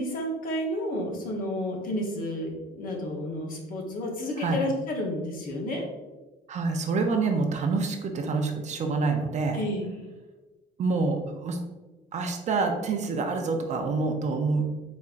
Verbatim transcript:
に、さんかいのそのテニスなどのスポーツは続けてらっしはい。ゃるんですよね？はい、それはね、もう楽しくて楽しくてしょうがないので、ええ。もう、もす明日テニスがあるぞとか思うと、もう